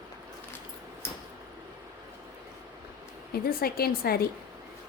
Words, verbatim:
இது செகண்ட் சாரீ.